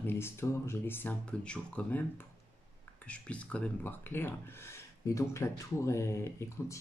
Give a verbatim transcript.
Mais les stores, j'ai laissé un peu de jour quand même pour que je puisse quand même voir clair. Mais donc la tour est, est continue.